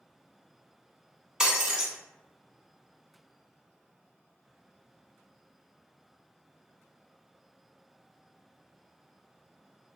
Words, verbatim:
(no speech)